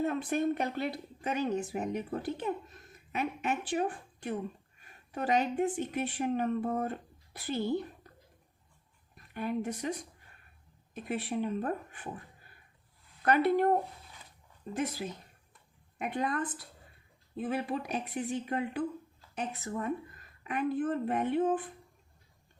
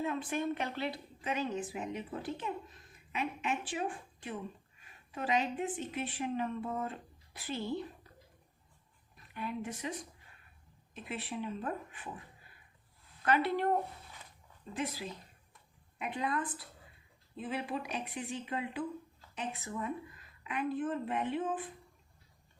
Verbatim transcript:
हमसे हम कैलकुलेट करेंगे इस वैल्यू को, ठीक है। एंड एच ऑफ क्यूब, तो right this equation number three and this is equation number four. Continue this way. At last you will put x is equal to x one and your value of